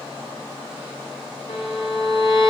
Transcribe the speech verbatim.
(no speech)